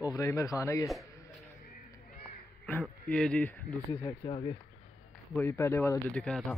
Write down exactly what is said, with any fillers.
Over में खाने के। ये जी दूसरी साइड से आगे वही पहले वाला जो दिखाया था।